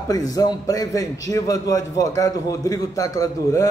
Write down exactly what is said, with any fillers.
A prisão preventiva do advogado Rodrigo Tacla Duran